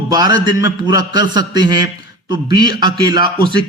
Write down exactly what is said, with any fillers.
बारह दिन में पूरा कर सकते हैं तो बी अकेला उसे